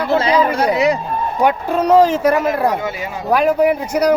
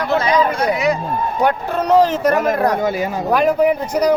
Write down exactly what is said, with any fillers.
ಕೊಟ್ಟರು ಈ ತರ ಮಾಡ್ರ ಒಳ್ಳೆ ರಿಕ್ಷಾದಾಗ